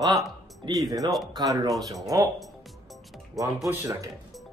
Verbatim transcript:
はリーゼのカールローションをワンプッシュだけ